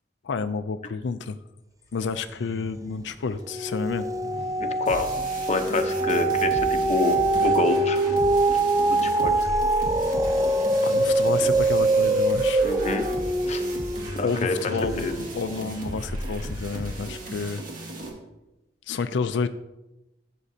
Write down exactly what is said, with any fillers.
Pá, é uma boa pergunta, mas acho que no desporto, sinceramente. Muito qual? Qual é que tu achas que queria ser tipo o, o GOAT do desporto? Pá, no futebol é sempre aquela coisa, eu acho. Uhum. Ou Ok, no faz futebol, sentido. ou no, no basquetebol, sinceramente. Acho que são aqueles dois,